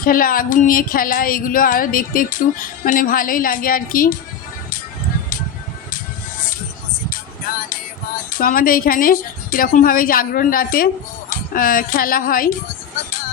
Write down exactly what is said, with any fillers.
খেলা, আগুন নিয়ে খেলা, এগুলো আরও দেখতে একটু মানে ভালোই লাগে আর কি। তো আমাদের এখানে এরকমভাবে জাগরণ রাতে খেলা হয়।